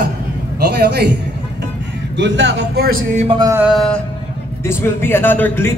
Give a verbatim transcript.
Okay, okay. Good luck, of course. Yung mga, this will be another glitch.